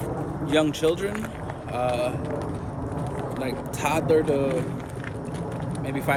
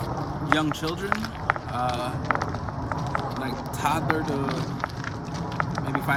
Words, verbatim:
young children, uh, like toddler to maybe five